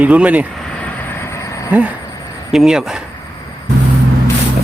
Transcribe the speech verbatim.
มีลุ้นไหมนี่เงียบเงียบ